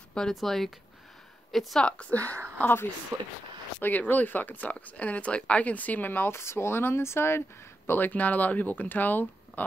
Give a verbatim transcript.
but it's like, it sucks, obviously. Like, it really fucking sucks. And then it's like, I can see my mouth swollen on this side, but like, not a lot of people can tell.